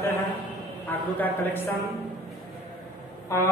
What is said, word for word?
आंकड़ों का कलेक्शन